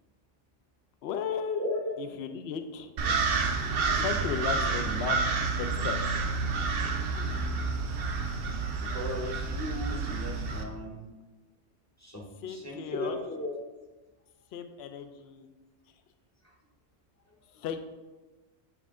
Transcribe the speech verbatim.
Well, if you need it, try to relax and laugh next time. because you need to just um, some Same same chaos, chaos. same energy. Thank